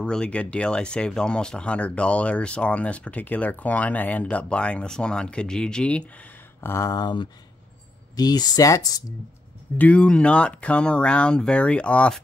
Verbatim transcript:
really good deal. I saved almost a hundred dollars on this particular coin. I ended up buying this one on Kijiji. Um, these sets do not come around very often.